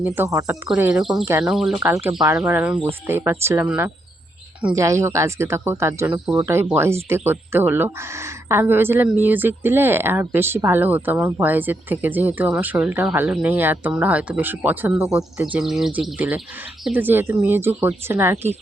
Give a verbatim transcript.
কিন্তু হঠাৎ করে এরকম কেন হলো কালকে বারবার আমি বুঝতেই পারছিলাম না। যাই হোক আজকে তাকে তার জন্য পুরোটাই ভয়েস দিয়ে করতে হলো। আমি ভেবেছিলাম মিউজিক দিলে আর বেশি ভালো হতো আমার ভয়েসের থেকে, যেহেতু আমার শরীরটা ভালো নেই আর তোমরা হয়তো বেশি পছন্দ করতে যে মিউজিক দিলে, কিন্তু যেহেতু মিউজিক হচ্ছে না আর কি